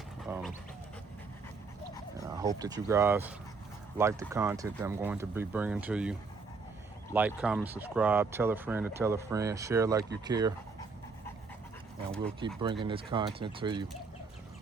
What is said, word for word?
Um, and I hope that you guys like the content that I'm going to be bringing to you. Like, comment, subscribe, tell a friend to tell a friend, share like you care. And we'll keep bringing this content to you.